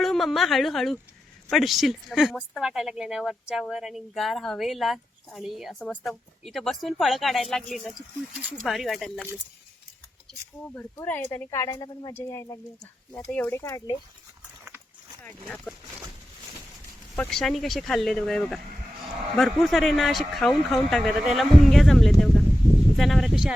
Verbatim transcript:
हळू मम्मा हळू हळू पडशील. मस्त वाटायला लागले ना वरच्यावर आणि गार हवेला आणि असं मस्त इथं बसून फळं काढायला लागली ना चिक्कूची खूप भारी वाटायला लागली. चिक्कू भरपूर आहेत आणि काढायला पण मजा यायला लागली बघा. मी आता एवढे काढले काढले पक्ष्यांनी कसे खाल्ले ते बघा भरपूर सारे ना असे खाऊन खाऊन टाकले. त्याला मुंग्या जमले ते बघा. जनावर कशी